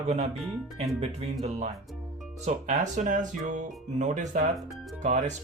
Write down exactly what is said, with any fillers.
gonna be in between the line. So as soon as you notice that car is